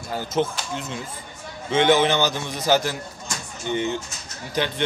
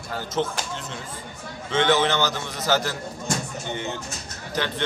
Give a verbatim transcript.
Yani çok üzgünüz. Böyle oynamadığımızı zaten e, internet